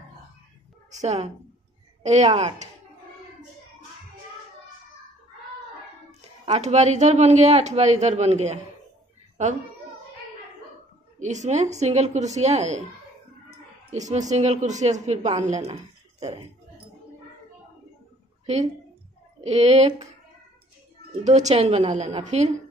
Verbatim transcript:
सात ए आठ, आठ बार इधर बन गया, आठ बार इधर बन गया। अब इसमें सिंगल कुर्सियाँ है, इसमें सिंगल कुर्सियाँ से फिर बांध लेना तरह। फिर एक दो चैन बना लेना, फिर